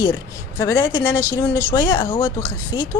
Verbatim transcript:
فبدات ان انا اشيل منه شويه اهوت وخفيته